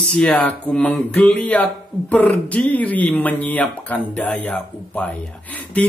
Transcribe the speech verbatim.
Aku menggeliat berdiri menyiapkan daya upaya.